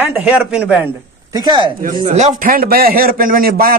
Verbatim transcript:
And hair pin bend, ठीक है। Left hand hair pin bend, बाया